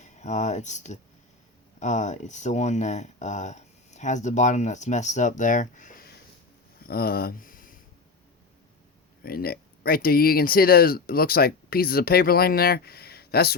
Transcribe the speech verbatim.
Uh, it's the uh, it's the one that uh, has the bottom that's messed up there. Uh, right there, right there. You can see those. Looks like pieces of paper laying there. That's